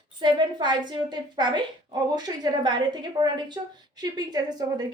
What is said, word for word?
Seven five জিরোতে পাবে। অবশ্যই যারা বাইরে থেকে প্রোডাক্ট নিচ্ছ শিপিং চার্জেস তোমাদের